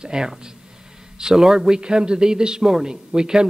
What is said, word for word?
out. So, Lord, we come to Thee this morning. We come